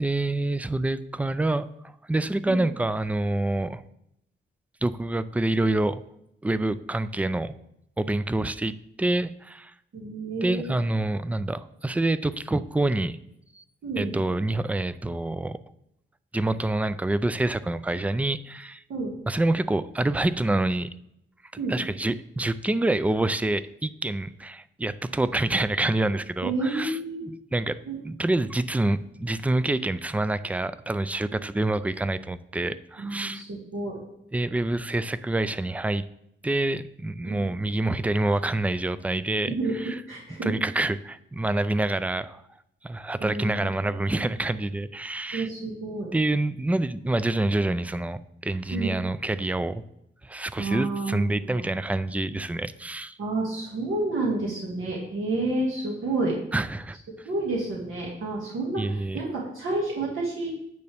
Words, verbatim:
で、それから、で、それからなんか、あの、独学でいろいろウェブ関係のを勉強していって、で、あええの、なんだ、それで、えっと、帰国後に、えっうん。と、日本、えっと、地元のなんかウェブ制作の会社に、うん。まあ、それも結構アルバイトなのに、たうん。確かじゅう、じゅっけんぐらい応募していっけんやっと通ったみたいな感じなんですけど、ええなんか、とりあえず実務、実務経験積まなきゃ多分就活でうまくいかないと思って、ああ、すごで、ウェブ制作会社に入って、もう右も左もわかんない状態い。で、とにかく学びながら、う働きながらん。学ぶみたいな感じで、っえ、すごていうので、まあ徐々に徐々にそのエンジい。ニアのうん。キャリアを少あしずつ積んでいったみたいな感じですね。あ、あ、そうなんですね。ええ、すごい。すごいですね。あ、そんな、いえいえ。なんか最初、私